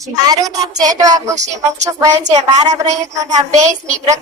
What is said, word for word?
મારું નામ જેઠવા ખુશી મનસુખભાઈ છે. મારા પ્રયત્નો ના બે